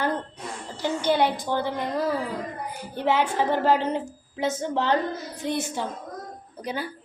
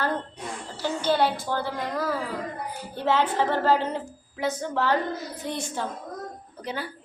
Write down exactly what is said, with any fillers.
Ten K likes కొడితే మేము ఈ bat fibre bat plus ball free ఇస్తాం. ఓకేనా?